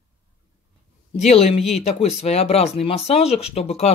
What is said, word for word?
Делаем ей такой своеобразный массажик, чтобы каждый